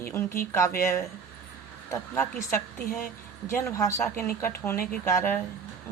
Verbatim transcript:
उनकी काव्य तत्वा की शक्ति है। जन भाषा के निकट होने के कारण